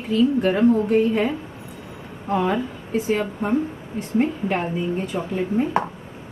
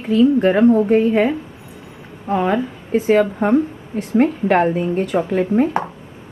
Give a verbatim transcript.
Cream गर्म हो गई है और इसे अब हम इसमें डाल देंगे चॉकलेट में।